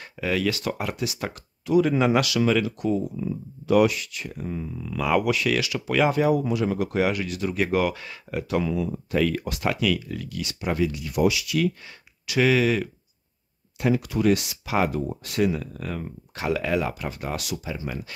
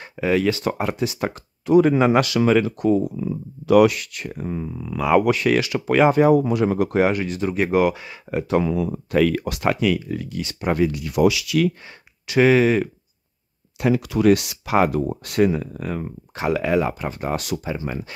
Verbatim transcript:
Jest to artysta, który na naszym rynku dość mało się jeszcze pojawiał. Możemy go kojarzyć z drugiego tomu tej ostatniej Ligi Sprawiedliwości, czy ten, który spadł, syn Kal-Ela, prawda, Superman.